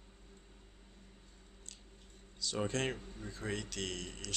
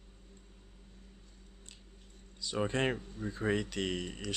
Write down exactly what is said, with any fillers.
So I can recreate the